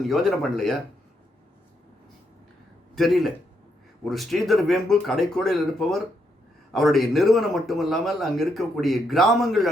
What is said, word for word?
யோஜனை பண்ணலையா? தெரியல. ஒரு ஸ்ரீதர் வேம்பு கடைக்கோடையில் இருப்பவர், அவருடைய நிறுவனம் மட்டுமல்லாமல் அங்கே இருக்கக்கூடிய கிராமங்கள்